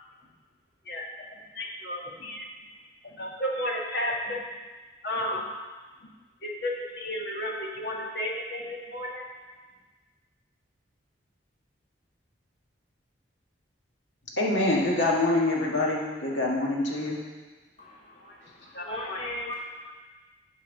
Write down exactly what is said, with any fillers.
Yeah, thank you all again. Uh, good morning, Pastor. Um, it's good to see you in the room. Did you want to say anything this morning? Amen. Good God morning, everybody. Good God morning to you.